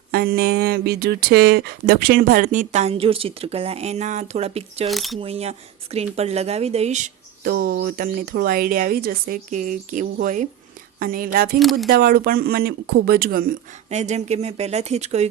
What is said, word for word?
અને બીજું છે દક્ષિણ ભારતની તાંજોર ચિત્રકલા, એના થોડા પિક્ચર્સ હું અહીંયા સ્ક્રીન પર લગાવી દઈશ તો તમને થોડો આઈડિયા આવી જશે કે કેવું હોય. અને લાફિંગ બુદ્ધાવાળું પણ મને ખૂબ જ ગમ્યું. અને જેમ કે મેં પહેલાંથી જ કહ્યું